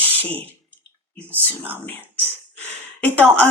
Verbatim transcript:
crescer emocionalmente. Então,